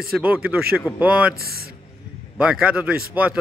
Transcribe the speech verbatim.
Facebook do Chico Pontes, bancada do esporte.